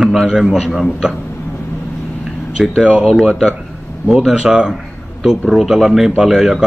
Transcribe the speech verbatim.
näin semmosena, mutta sitten on ollut, että muuten saa tupruutella niin paljon ja